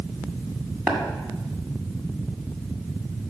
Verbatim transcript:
(no speech)